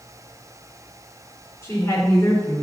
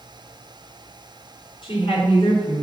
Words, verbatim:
She had neither food